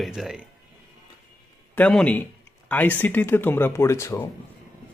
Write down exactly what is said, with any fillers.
হয়ে যায়। তেমনি আইসিটিতে তোমরা পড়েছো